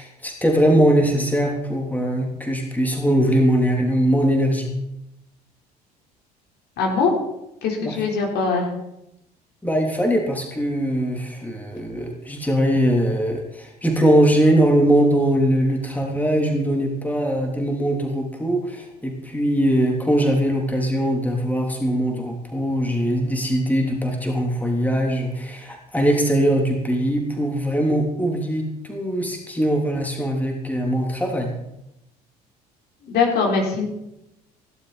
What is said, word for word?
C'était vraiment nécessaire pour euh, que je puisse renouveler mon, éner- mon énergie. Ah bon? Qu'est-ce que tu veux dire par là? Bah, il fallait parce que euh, je dirais, euh, je plongeais énormément dans le, le travail, je me donnais pas des moments de repos. Et puis, euh, quand j'avais l'occasion d'avoir ce moment de repos, j'ai décidé de partir en voyage à l'extérieur du pays pour vraiment oublier tout ce qui est en relation avec euh, mon travail. D'accord, merci.